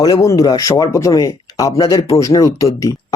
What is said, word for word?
তাহলে বন্ধুরা সবার প্রথমে আপনাদের প্রশ্নের উত্তর দিই।